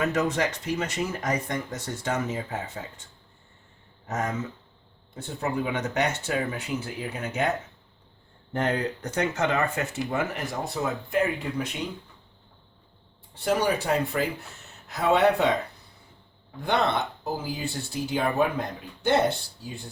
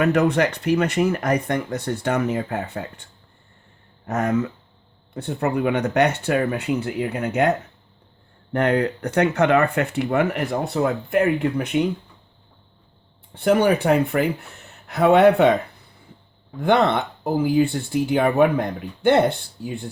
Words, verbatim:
Windows X P machine, I think this is damn near perfect. Um, this is probably one of the better machines that you're going to get. Now, the ThinkPad R fifty-one is also a very good machine. Similar time frame. However, that only uses D D R one memory. This uses